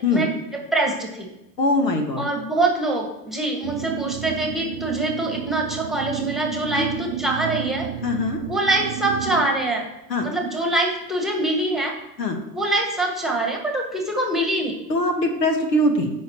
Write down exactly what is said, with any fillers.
मैं हुँ। डिप्रेस्ड थी। Oh my God! और बहुत लोग जी, मुझसे पूछते थे कि तुझे तो इतना अच्छा कॉलेज मिला, जो लाइफ तू चाह रही है, हाँ, हाँ। वो लाइफ सब चाह रहे हैं। हाँ, मतलब जो लाइफ तुझे मिली है, हाँ। वो लाइफ सब चाह रहे हैं बट किसी को मिली नहीं। तो आप डिप्रेस्ड क्यों थी?